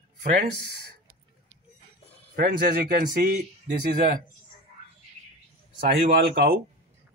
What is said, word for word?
Friends, friends, as you can see, this is a Sahiwal cow.